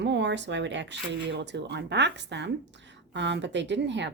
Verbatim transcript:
more, so I would actually be able to unbox them. Um, but they didn't have